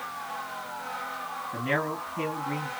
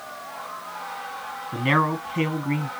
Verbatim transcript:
The narrow, pale green